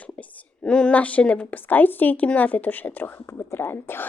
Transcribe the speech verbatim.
Ось. Ну, нас ще не випускають з цієї кімнати, то ще трохи повитираємо.